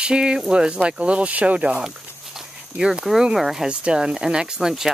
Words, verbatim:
She was like a little show dog. Your groomer has done an excellent job.